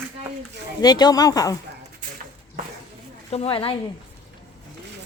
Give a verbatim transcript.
dê chôm ao khẩu chôm ngoài này gì